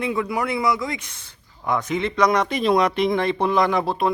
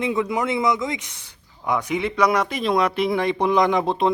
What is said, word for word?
Good morning mga gawiks. Uh, silip lang natin yung ating naipon na buto